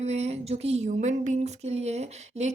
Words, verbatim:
हुए हैं जो कि ह्यूमन बीइंग्स के लिए है ले